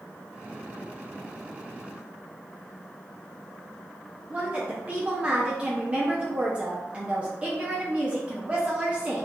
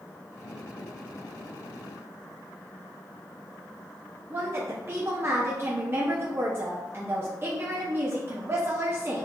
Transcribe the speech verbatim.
One that the feeble-minded can remember the words of, and those ignorant of music can whistle or sing.